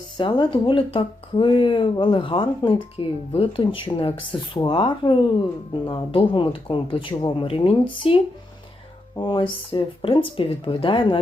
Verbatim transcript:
Але доволі такий елегантний, такий витончений аксесуар на довгому такому плечовому ремінці. Ось, в принципі, відповідає на